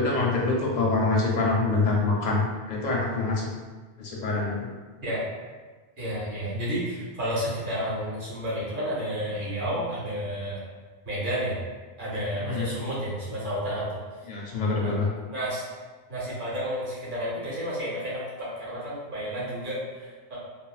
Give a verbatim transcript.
Itu mampir dulu tuh ke warung nasi Padang bentar makan. Itu enak banget sih nasi Padang itu. Ya, ya. Jadi kalau sekitar Sumbar itu kan ada Riau, ada Medan ya, ada maksudnya Hmm. Sumut ya, Sumatera Utara tuh. Ya Sumatera Utara. Nas, nasi Padang sekitaran itu biasanya masih enak-enak tetap karena kan kebanyakan juga